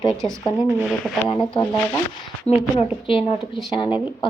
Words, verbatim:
Activate చేసుకోండి. నేను video పెట్టగానే తొందరగా మీకు నోటిఫికే నోటిఫికేషన్ అనేది